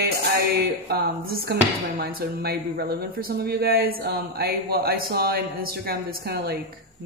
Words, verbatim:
I um, this is coming into my mind, so it might be relevant for some of you guys. Um, I well, I saw on Instagram this kind of like